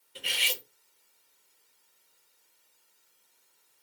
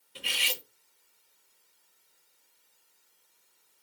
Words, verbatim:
(no speech)